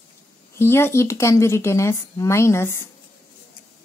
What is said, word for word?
Here it can be written as minus